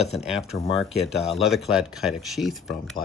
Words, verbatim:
with an aftermarket uh, leather-clad Kydex sheath from